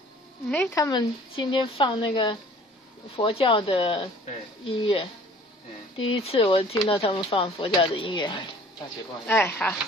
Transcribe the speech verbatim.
哎，他们今天放那个佛教的音乐，第一次我听到他们放佛教的音乐。大姐，不好意思。哎，好。